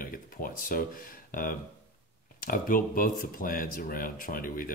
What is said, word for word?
to get the points. So um, I've built both the plans around trying to either